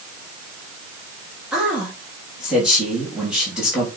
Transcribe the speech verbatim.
"Ah," said she, when she discovered